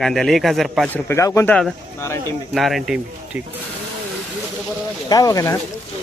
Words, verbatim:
कांद्याला एक हजार पाच रुपये. गाव कोणतं दादा? नारायण टेंबी. नारायण टेंबी. ठीक. काय बघायला